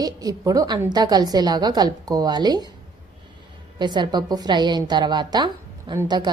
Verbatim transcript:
ఇప్పుడు అంతా కలిసేలాగా కలుపుకోవాలి. పెసరపప్పు ఫ్రై అయిన తర్వాత అంతా